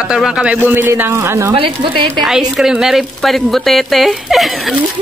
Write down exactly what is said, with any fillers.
Turbang kami bumili ng ano, palit butete. Ice cream, Mary palit butete.